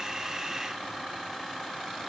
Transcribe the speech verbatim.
(no speech)